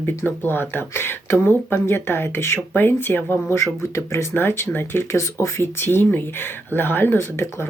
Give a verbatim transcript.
заробітна плата. Тому пам'ятайте, що пенсія вам може бути призначена тільки з офіційної, легально задекларованої